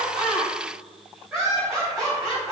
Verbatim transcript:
(no speech)